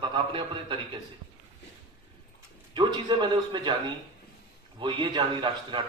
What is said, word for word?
अपने अपने तरीके से। जो चीजें मैंने उसमें जानी वो ये जानी राष्ट्रीय नाट्य